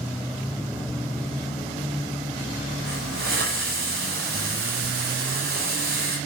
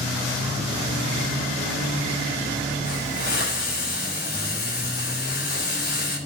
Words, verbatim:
(no speech)